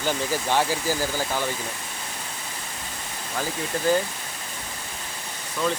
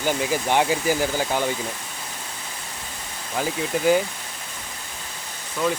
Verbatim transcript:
இன்னும் மிக ஜாக்கிரதையாக அந்த இடத்துல காலை வைக்கணும். வலிக்கு விட்டது சோழி